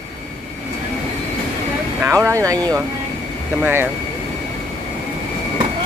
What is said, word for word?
Ảo đó cái này nhiêu ạ? một trăm hai mươi à?